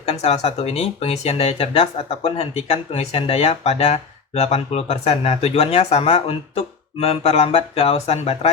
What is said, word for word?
salah satu ini pengisian daya cerdas ataupun hentikan pengisian daya pada delapan puluh persen. Nah, tujuannya sama untuk memperlambat keausan baterai